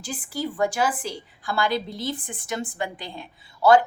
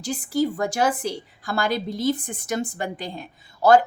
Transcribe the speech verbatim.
जिसकी वजह से हमारे बिलीफ सिस्टम्स बनते हैं। और